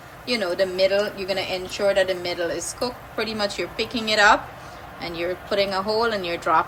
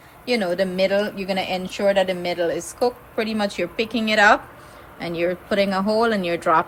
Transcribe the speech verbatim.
you know, the middle, you're going to ensure that the middle is cooked. Pretty much you're picking it up and you're putting a hole and you're dropping